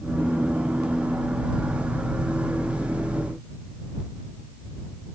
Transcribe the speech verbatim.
(no speech)